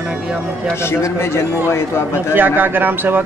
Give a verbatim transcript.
शिविर में जन्म हुआ ये तो आप बता। मुखिया का ग्राम सेवक